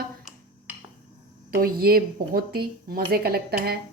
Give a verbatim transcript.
तो ये बहुत ही मज़े का लगता है।